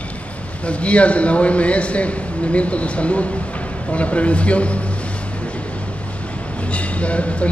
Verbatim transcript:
las guías de la O M S, lineamientos de salud para la prevención, la